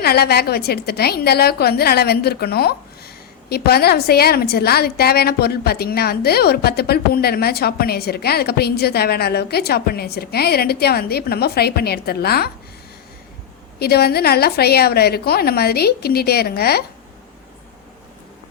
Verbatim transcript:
நல்லா வேக வச்சு எடுத்துட்டேன். இந்த அளவுக்கு வந்து நல்லா வெந்திருக்கணும். இப்போ வந்து நம்ம செய்ய ஆரம்பிச்சிடலாம். அதுக்கு தேவையான பொருள் பார்த்திங்கன்னா வந்து ஒரு பத்து பல் பூண்டை மாதிரி சாப் பண்ணி வச்சுருக்கேன். அதுக்கப்புறம் இஞ்சி தேவையான அளவுக்கு சாப் பண்ணி வச்சுருக்கேன். இது ரெண்டுத்தையும் வந்து இப்போ நம்ம ஃப்ரை பண்ணி எடுத்துடலாம். இதை வந்து நல்லா ஃப்ரை ஆகிற இருக்கும் இந்த மாதிரி கிண்டிகிட்டே இருங்க.